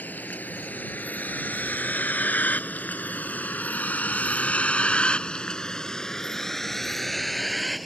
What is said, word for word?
(no speech)